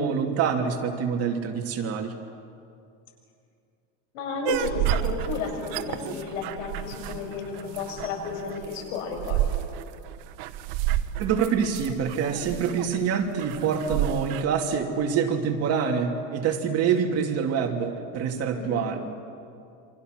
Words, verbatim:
lontana rispetto ai modelli tradizionali. Ma io questa cultura secondo me si riflette anche su come viene proposta la presa nelle scuole poi. Credo proprio di sì, perché sempre più insegnanti portano in classe poesie contemporanee e testi brevi presi dal web per restare attuali.